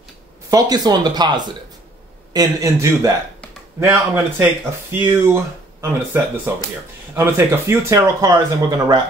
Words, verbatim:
Focus on the positive and, and do that. Now I'm going to take a few, I'm going to set this over here. I'm going to take a few tarot cards and we're going to wrap